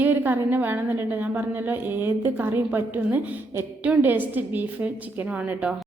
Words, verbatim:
ഈ ഒരു കറി തന്നെ വേണമെന്നുണ്ടെങ്കിൽ ഞാൻ പറഞ്ഞല്ലോ ഏത് കറിയും പറ്റുമെന്ന്. ഏറ്റവും ടേസ്റ്റ് ബീഫ് ചിക്കനുമാണ് കേട്ടോ.